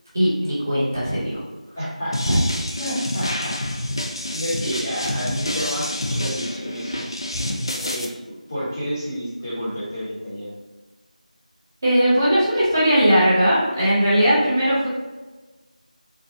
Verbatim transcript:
Y ni cuenta se dio. ¿Por qué decidiste volverte vegetariana? Eh, bueno, es una historia larga. En realidad, primero fue